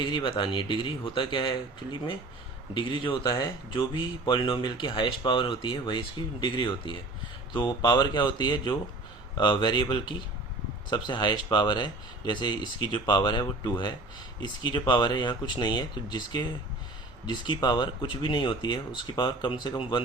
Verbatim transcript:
Degree बतानी है। Degree होता क्या है एक्चुअली में, डिग्री जो होता है, जो भी पॉलिनोमियल की हाईएस्ट पावर होती है वही इसकी डिग्री होती है। तो पावर क्या होती है, जो वेरिएबल की सबसे हाईएस्ट पावर है। जैसे इसकी जो पावर है वो टू है, इसकी जो पावर है यहाँ कुछ नहीं है, तो जिसके जिसकी पावर कुछ भी नहीं होती है उसकी पावर कम से कम वन